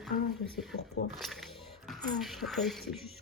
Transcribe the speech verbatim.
Ah, je sais pourquoi. Ah, je vais pas essayer juste.